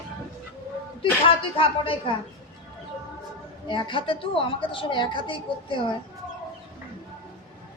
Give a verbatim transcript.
তুই খা তুই খা পড়াই খা। এক হাতে তো আমাকে তো সব এক হাতেই করতে হয়।